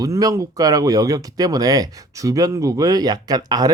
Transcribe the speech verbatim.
문명국가라고 여겼기 때문에 주변국을 약간 아래